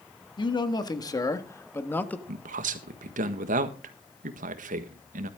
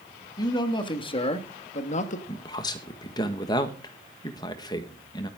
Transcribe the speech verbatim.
You know nothing, sir, but not that... Possibly be done without, replied Fagin, in a